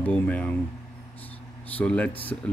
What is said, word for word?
bow में आऊँ. So let's